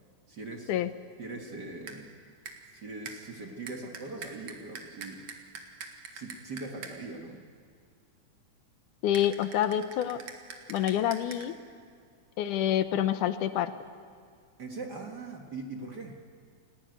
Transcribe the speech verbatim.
Si eres, sí. si, eres, eh, si eres susceptible a esas cosas, ahí yo creo que sí, sí, sí te afectaría, ¿no? Sí, o sea, de hecho, bueno, yo la vi, eh, pero me salté parte. ¿En serio? Ah, ¿y, ¿y por qué?